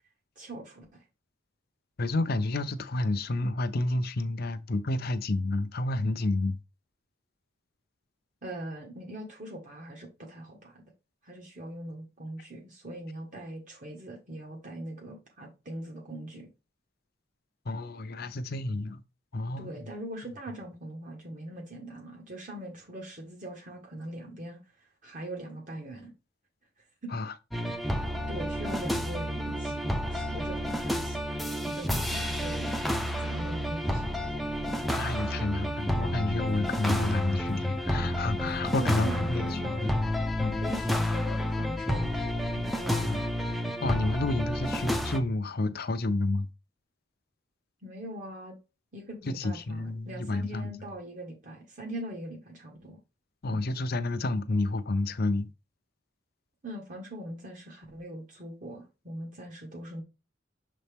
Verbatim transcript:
跳出来。可是我感觉要是头很松的话，钉进去应该不会太紧啊，它会很紧密。呃，你要徒手拔还是不太好拔的，还是需要用那个工具，所以你要带锤子，也要带那个拔钉子的工具。哦，原来是这样。哦，对，但如果是大帐篷的话，就没那么简单了，就上面除了十字交叉，可能两边还有两个半圆。啊，对，需要两个人一起扶着它一起扶着它才能钉好。那也太难了，我感觉我可能不能去钉，我可能不会去钉。哦，你们露营都是去住好好久的吗？没有啊，一个就几礼拜吧，天一两三晚上这样？天到一个礼拜，三天到一个礼拜差不多。哦，就住在那个帐篷里或房车里。嗯，房车我们暂时还没有租过，我们暂时都是